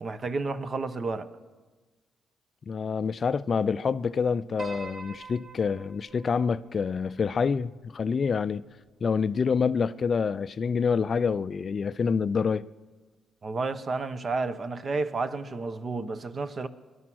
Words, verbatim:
ومحتاجين نروح نخلص الورق. ما مش عارف، ما بالحب كده انت. مش ليك مش ليك عمك في الحي، خليه يعني. لو نديله مبلغ كده عشرين جنيه ولا حاجة ويعفينا من الضرايب. والله يا اسطى انا مش عارف، انا خايف وعايز امشي مظبوط، بس في نفس الوقت